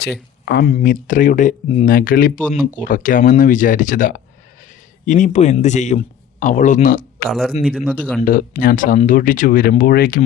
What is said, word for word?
ആ മിത്രയുടെ നകളിപ്പൊന്ന് കുറയ്ക്കാമെന്ന് വിചാരിച്ചതാ. ഇനിയിപ്പോൾ എന്തു ചെയ്യും? അവളൊന്ന് തളർന്നിരുന്നത് കണ്ട് ഞാൻ സന്തോഷിച്ചു വരുമ്പോഴേക്കും